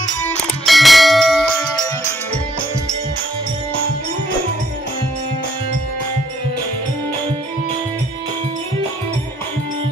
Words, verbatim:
(no speech)